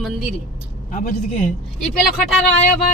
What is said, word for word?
મંદિર આ બાજુ કે ઈ પેલો ખટારો આયો ભાઈ